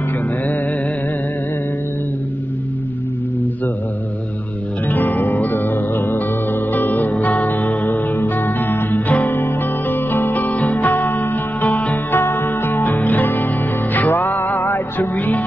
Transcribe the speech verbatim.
To read